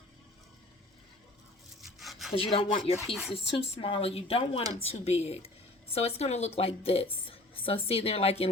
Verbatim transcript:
because you don't want your pieces too small and you don't want them too big. So it's going to look like this. So see, they're like in